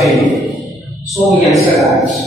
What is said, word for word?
So, answer